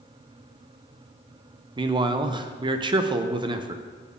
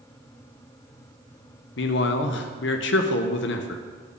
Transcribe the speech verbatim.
Meanwhile, we are cheerful with an effort.